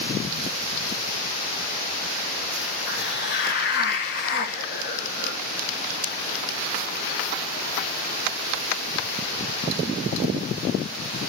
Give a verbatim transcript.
(no speech)